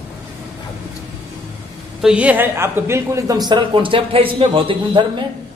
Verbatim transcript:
तो ये है आपका बिल्कुल एकदम सरल कॉन्सेप्ट है इसमें भौतिक गुणधर्म में।